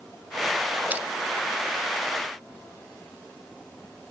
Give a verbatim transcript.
(no speech)